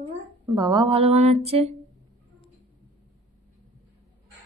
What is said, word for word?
বাবা ভালো বানাচ্ছে।